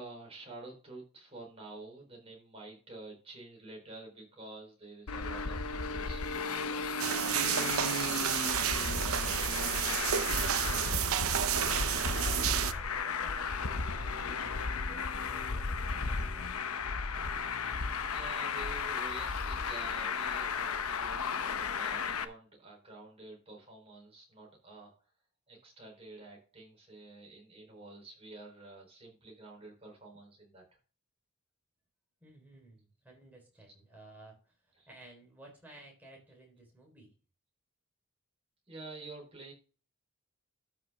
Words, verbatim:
Uh, shadow truth for now. The name might uh, change later because there is a lot of changes Uh, the realistic uh, relationship uh, we want a grounded performance, not a extended acting say, in involves. We are uh, simply grounded performance in that. Mm-hmm. Understand. Uh, and what's my character in this movie? Yeah, you're playing.